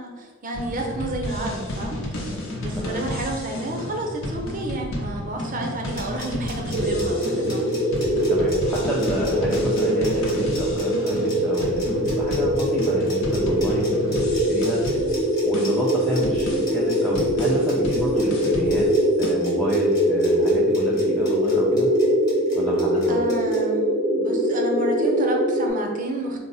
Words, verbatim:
يعني ياخدني زي العرض فاهم؟ بس طالما الحاجة مش عايزاها خلاص اتس اوكي يعني ما بقعدش أعيط عليها أو أروح أجيب حاجة مش مهمة. تمام. حتى الحاجات مثلا اللي هي النتفليكس او الكلام ده لسه بتبقى حاجه بسيطه يعني انت اونلاين تشتريها والغلطه فيها مش بتتكلف قوي. هل مثلا في برضه الالكترونيات آه، موبايل آه، الحاجات دي كلها بتجيبها اونلاين او كده ولا محلات؟ آه، بص أنا مرتين طلبت سماعتين